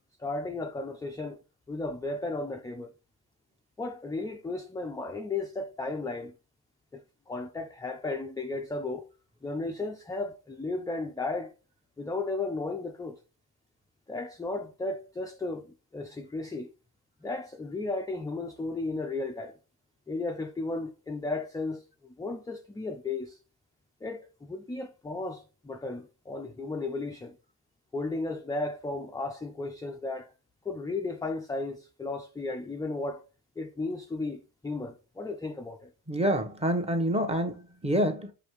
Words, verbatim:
starting a conversation with a weapon on the table. What really twists my mind is the timeline. If contact happened decades ago, generations have lived and died without ever knowing the truth. That's not that just a, a secrecy. That's rewriting human story in a real time. Area fifty-one in that sense won't just be a base. It would be a pause button on human evolution, holding us back from asking questions that could redefine science, philosophy, and even what it means to be human. What do you think about it? Yeah, and and you know, and yet